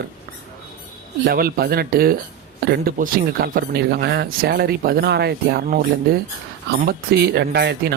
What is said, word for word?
Level பதினெட்டு ரெண்டு posting confer பண்ணியிருக்காங்க. சேலரி பதினாறாயிரத்தி அறநூறுலேருந்து ஐம்பத்தி ரெண்டாயிரத்தி